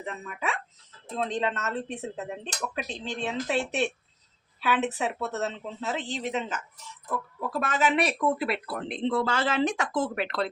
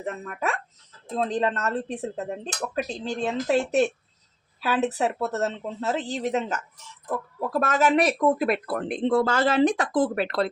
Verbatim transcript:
అనమాట. ఇదిగోండి ఇలా నాలుగు పీసులు కదండి. ఒకటి మీరు ఎంతైతే హ్యాండ్కి సరిపోతుంది అనుకుంటున్నారో ఈ విధంగా ఒక భాగాన్ని ఎక్కువకి పెట్టుకోండి, ఇంకో భాగాన్ని తక్కువకి పెట్టుకోవాలి.